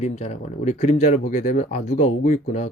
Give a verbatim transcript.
그림자라고 하는, 우리 그림자를 보게 되면 아 누가 오고 있구나.